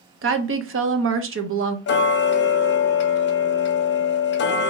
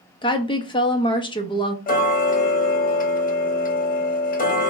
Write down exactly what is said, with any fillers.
That big fella must belong.